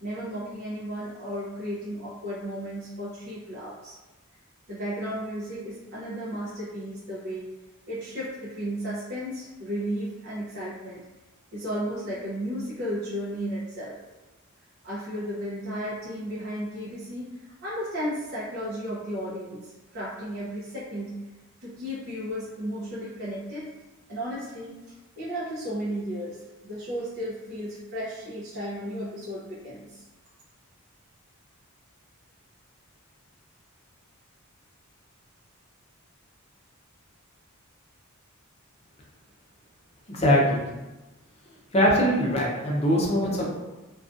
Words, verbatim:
never mocking anyone or creating awkward moments for cheap laughs. The background music is another masterpiece. The way it shifts between suspense, relief, and excitement is almost like a musical journey in itself. I feel that the entire team behind K B C understands the psychology of the audience, crafting every second to keep viewers emotionally connected. And honestly, even after so many years, the show still feels fresh each time a new episode begins. Exactly. You're absolutely right. And those moments of